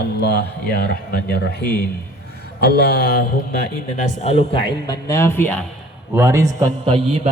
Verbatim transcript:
Allah ya Rahman ya Rahim. Allahumma inna nas'aluka ilman nafi'ah wa rizqan thayyiban